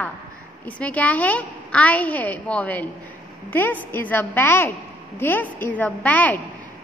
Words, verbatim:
इसमें क्या है, आई है vowel. This is a bag, this is a bag.